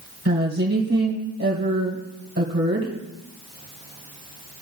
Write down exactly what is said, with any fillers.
Has anything ever occurred?